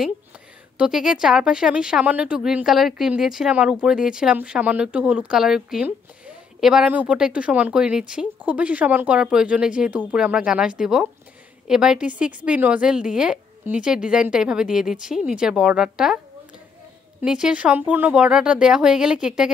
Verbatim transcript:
তো কেকের চারপাশে আমি সামান্য একটু গ্রিন কালারের ক্রিম দিয়েছিলাম আর উপরে দিয়েছিলাম সামান্য একটু হলুদ কালারের ক্রিম। এবার আমি উপরটা একটু সমান করে নিচ্ছি, খুব বেশি সমান করার প্রয়োজন নেই যেহেতু উপরে আমরা গানাশ দিব। এবার একটি সিক্স বি নজেল দিয়ে নিচের ডিজাইনটা এভাবে দিয়ে দিচ্ছি, নিচের বর্ডারটা। নিচের সম্পূর্ণ বর্ডারটা দেওয়া হয়ে গেলে কেকটাকে